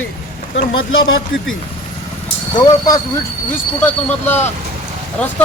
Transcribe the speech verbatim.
तर मधला भाग किती जवळपास वीस वीस फुटाचा मधला रस्ता